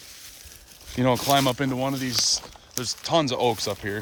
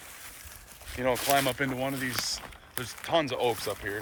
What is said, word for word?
you know, climb up into one of these. There's tons of oaks up here.